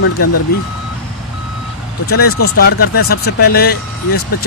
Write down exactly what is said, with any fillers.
Minute के अंदर भी। तो चले इसको स्टार्ट करते हैं। सबसे पहले ये इस पे